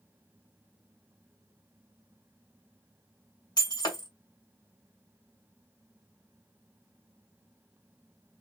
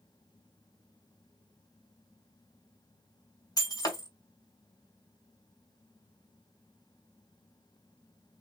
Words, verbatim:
(no speech)